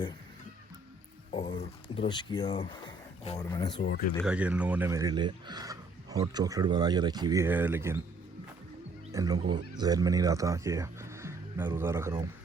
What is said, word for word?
और ब्रश किया और मैंने सोच के देखा कि इन लोगों ने मेरे लिए हॉट चॉकलेट बना के रखी हुई है, लेकिन इन लोगों को जहन में नहीं रहा था कि मैं रोज़ा रख रहा हूँ।